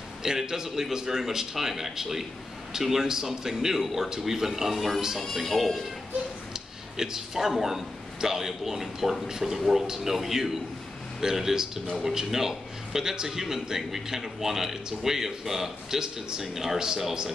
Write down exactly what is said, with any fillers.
And it doesn't leave us very much time, actually, to learn something new or to even unlearn something old. It's far more valuable and important for the world to know you than it is to know what you know. But that's a human thing. We kind of want to, it's a way of uh, distancing ourselves, I